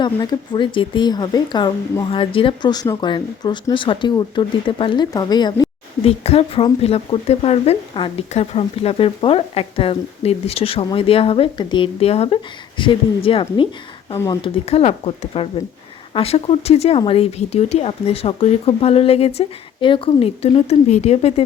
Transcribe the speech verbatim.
আপনাকে পড়ে যেতেই হবে, কারণ মহারাজজিরা প্রশ্ন করেন, প্রশ্নের সঠিক উত্তর দিতে পারলে তবেই আপনি দীক্ষার ফর্ম ফিল আপ করতে পারবেন। আর দীক্ষার ফর্ম ফিল আপের পর একটা নির্দিষ্ট সময় দেওয়া হবে, একটা ডেট দেওয়া হবে, সেদিন যে আপনি মন্ত্র দীক্ষা লাভ করতে পারবেন। আশা করছি যে আমার এই ভিডিওটি আপনাদের সকলেরই খুব ভালো লেগেছে। এরকম নিত্য নতুন ভিডিও পেতে